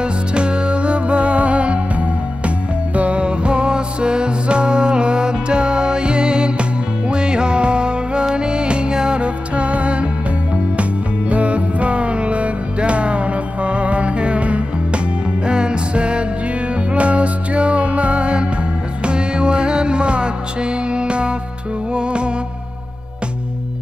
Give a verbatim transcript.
to the bone. The horses all are dying. We are running out of time. The throne looked down upon him and said, "You've lost your mind," as we went marching off to war.